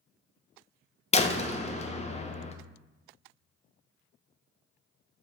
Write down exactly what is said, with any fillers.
(no speech)